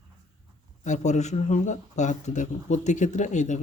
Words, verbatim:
আর পরের সংখ্যা বাহাত্তর। দেখো প্রত্যেক ক্ষেত্রে এই দেখো